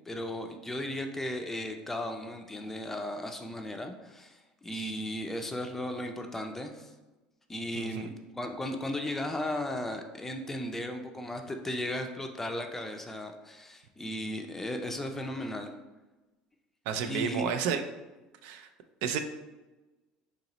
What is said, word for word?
pero yo diría que eh, cada uno entiende a, a su manera y eso es lo, lo importante. Ujú. Y cua- cuando, cuando llegas a entender un poco más, te, te llega a explotar la cabeza y eh, eso es fenomenal. Así mismo, Y ese, ese